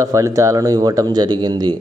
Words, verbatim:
ఫలితాలను ఇవ్వటం జరిగింది.